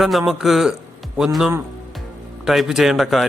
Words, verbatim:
നമുക്ക് ഒന്നും ടൈപ്പ് ചെയ്യേണ്ട കാര്യം